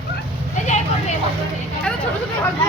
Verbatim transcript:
এই যে এই করবে এত ছোট ছোট